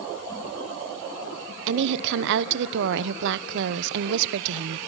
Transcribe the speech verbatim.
Emmy had come out to the door in her black clothes and whispered to him